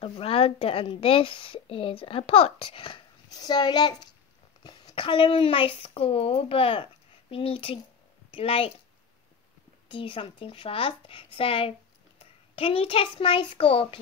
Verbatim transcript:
a rug, and this is a pot. So let's colour in my skull, but we need to like do something first. So can you test my score, please?